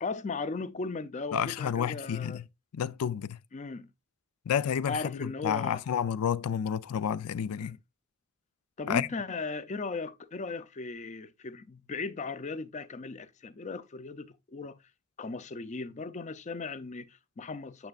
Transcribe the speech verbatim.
اسمع عن روني كولمان ده ده واشهر وفكره واحد فيها، كده. ده ده التوب ده. امم ده تقريبا اعرف خدها ان بتاع هو. سبع مرات تمن مرات ورا بعض تقريبا يعني. طب انت عارف. ايه رايك ايه رايك في في بعيد عن رياضه بقى كمال الاجسام، ايه رايك في رياضه الكوره كمصريين؟ برضو انا سامع ان محمد صلاح